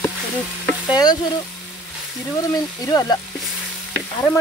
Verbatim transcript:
ഒരു ഏകദേശം ഒരു ഇരുപത് മിനിറ്റ് ഇരുപതല്ല അരമണി